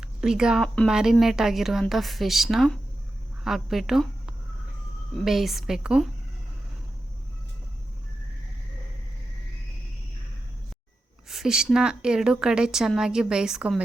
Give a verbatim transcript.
ಈಗ ಮ್ಯಾರಿನೇಟ್ ಆಗಿರುವಂಥ ಫಿಶ್ನ ಹಾಕ್ಬಿಟ್ಟು ಬೇಯಿಸಬೇಕು. ಫಿಶ್ನ ಎರಡು ಕಡೆ ಚೆನ್ನಾಗಿ ಬೇಯಿಸ್ಕೊಬೇಕು.